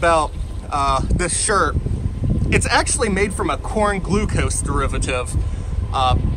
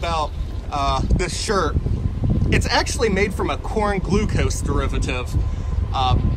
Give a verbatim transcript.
About uh, this shirt. It's actually made from a corn glucose derivative. Um,